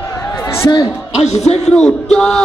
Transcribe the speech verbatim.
Say, I say no.